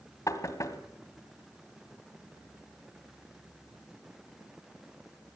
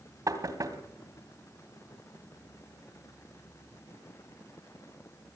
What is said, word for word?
(no speech)